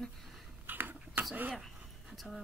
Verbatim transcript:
So yeah, that's all I